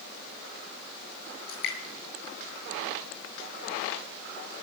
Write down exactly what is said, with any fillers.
(no speech)